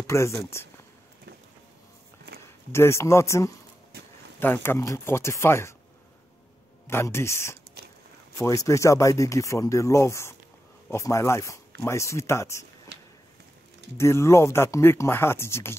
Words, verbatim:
present. There is nothing that can be fortified than this. For a special birthday gift from the love of my life, my sweetheart. The love that makes my heart jiggy